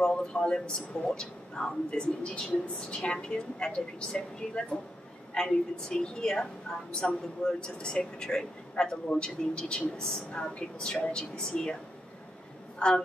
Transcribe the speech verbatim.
role of high-level support. Um, there's an Indigenous champion at Deputy Secretary level, and you can see here um, some of the words of the Secretary at the launch of the Indigenous uh, People Strategy this year. Um,